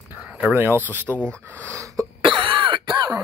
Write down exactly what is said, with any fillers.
Everything else is still